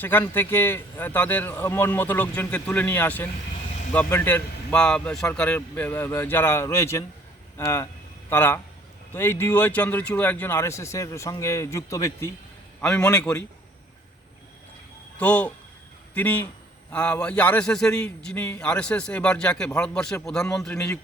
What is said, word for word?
সেখান থেকে তাদের মন মতো লোকজনকে তুলে নিয়ে আসেন গভর্নমেন্টের বা সরকারের যারা রয়েছেন তারা। তো এই ডিওয়াই চন্দ্রচূড় একজন আরএসএসের সঙ্গে যুক্ত ব্যক্তি আমি মনে করি। তো তিনি আরএসএসেরই যিনি আরএসএস এবার যাকে ভারতবর্ষের প্রধানমন্ত্রী নিযুক্ত